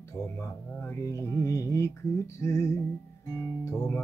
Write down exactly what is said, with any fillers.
止まりいくつ止ま